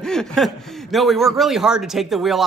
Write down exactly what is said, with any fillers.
No, we work really hard to take the wheel